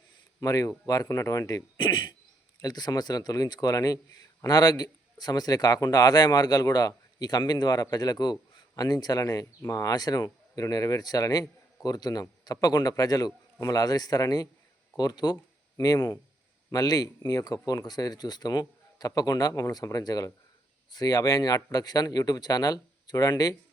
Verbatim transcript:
మరియు వారికి ఉన్నటువంటి హెల్త్ సమస్యలను తొలగించుకోవాలని, అనారోగ్య సమస్యలే కాకుండా ఆదాయ మార్గాలు కూడా ఈ కంపెనీ ద్వారా ప్రజలకు అందించాలనే మా ఆశను మీరు నెరవేర్చాలని కోరుతున్నాం. తప్పకుండా ప్రజలు మమ్మల్ని ఆదరిస్తారని కోరుతూ మేము మళ్ళీ మీ యొక్క ఫోన్ కోసం ఎదురు చూస్తాము. తప్పకుండా మమ్మల్ని సంప్రదించగలరు. Shri Abhayanjaneya art production YouTube channel చూడండి,